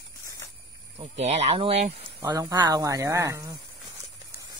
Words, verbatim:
Con kẹ lão nuôi em. Coi không phá không à vậy á.